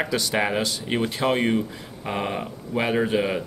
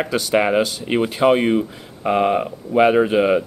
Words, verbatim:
the status, it will tell you uh, whether the